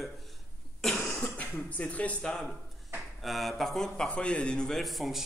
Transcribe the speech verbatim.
C'est très stable. Euh, par contre, parfois, il y a des nouvelles fonctions